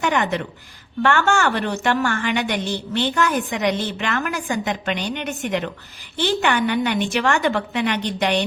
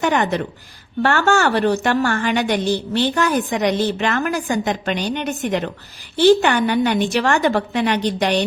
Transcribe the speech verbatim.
ತರಾದರು. ಬಾಬಾ ಅವರು ತಮ್ಮ ಹಣದಲ್ಲಿ ಮೇಘಾ ಹೆಸರಲ್ಲಿ ಬ್ರಾಹ್ಮಣ ಸಂತರ್ಪಣೆ ನಡೆಸಿದರು. ಈತ ನನ್ನ ನಿಜವಾದ ಭಕ್ತನಾಗಿದ್ದ